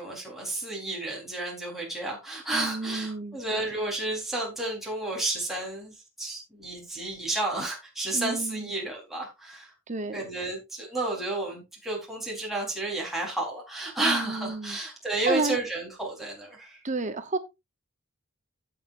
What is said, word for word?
什么什么四亿人居然就会这样。我嗯。觉得如果是像在中国十三亿及以上十三四亿嗯。人吧，感对。觉就那我觉得我们这个空气质量其实也还好了。嗯，对，因后来为就是人口在那儿。对，后